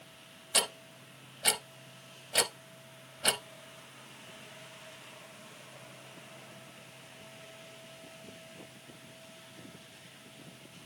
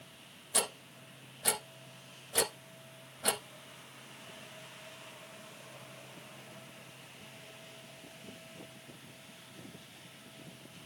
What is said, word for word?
(no speech)